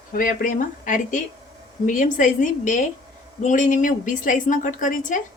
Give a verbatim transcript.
હવે આપણે એમાં આ રીતે મીડિયમ સાઇઝની બે ડુંગળીની મેં ઊભી સ્લાઇસમાં કટ કરી છે